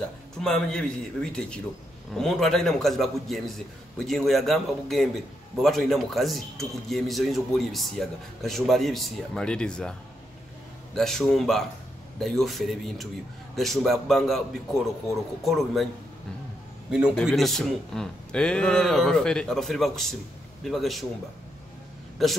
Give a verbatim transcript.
tumamye bibite kilo omuntu atalina mukazi bakujja emize bujingo yagamba bugembe bo batolina mukazi tukujja emize oyinza okuboli ebisiyaga gashumba ali ebisiya maliriza gashumba dayofere bintu byo gashumba yakubanga bikoro koro koro bimanyi bino kubide simu eh abafere abafere bakusimu biba gashumba